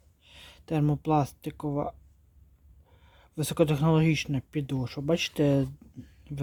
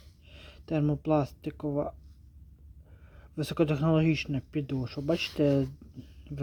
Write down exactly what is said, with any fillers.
термопластикова високотехнологічна підошва. Бачите,